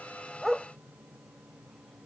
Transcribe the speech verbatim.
(no speech)